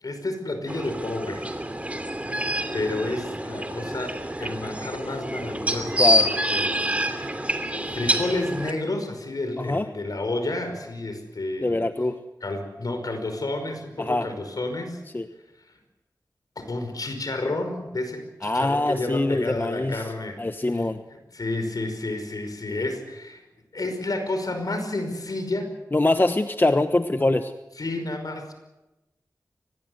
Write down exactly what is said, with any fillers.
Este es platillo de pobre, pero es la cosa, el manjar más maravilloso. Wow. Frijoles negros, así de, de, de la olla, así este... De Veracruz. Cal, no, caldosones, un poco Ajá. caldosones. Sí. Con chicharrón, de ese chicharrón ah, que sí, lleva pegada la carne. Ay, Simón. Sí, sí, sí, sí, sí, es... Es la cosa más sencilla. Nomás así, chicharrón con frijoles. Sí, nada más.